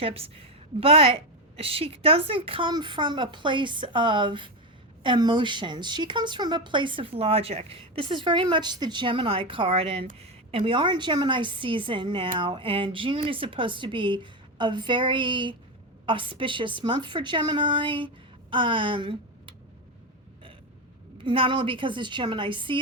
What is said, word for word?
relationships, but she doesn't come from a place of emotions. She comes from a place of logic. This is very much the Gemini card, and and we are in Gemini season now, and June is supposed to be a very auspicious month for Gemini, um not only because it's Gemini season,